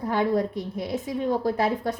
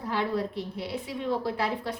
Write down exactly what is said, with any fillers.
hard working है, ऐसी भी वो कोई तारीफ़ कर